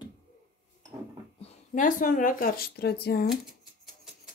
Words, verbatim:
Ben sonra karıştıracağım.